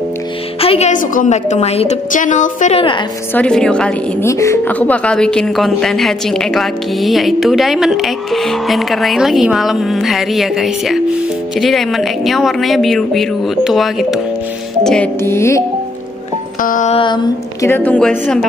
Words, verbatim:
Hai guys, welcome back to my YouTube channel Ferrera F. So di video kali ini aku bakal bikin konten hatching egg lagi, yaitu diamond egg. Dan karena ini lagi malam hari ya guys ya, jadi diamond egg-nya warnanya biru-biru tua gitu. Jadi um, kita tunggu aja sampai